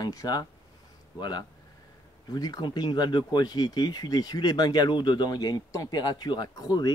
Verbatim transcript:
que ça. Voilà. Je vous dis que le camping Val de Croisier était, je suis déçu. Les bungalows dedans, il y a une température à crever.